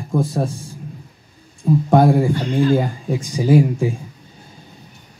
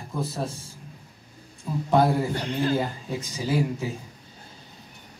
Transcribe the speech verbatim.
cosas, un padre de familia excelente,